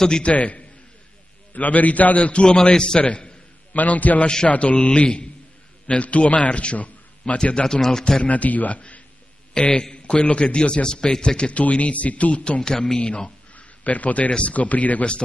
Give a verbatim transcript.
di te, la verità del tuo malessere, ma non ti ha lasciato lì nel tuo marcio, ma ti ha dato un'alternativa. E quello che Dio si aspetta è che tu inizi tutto un cammino per poter scoprire questo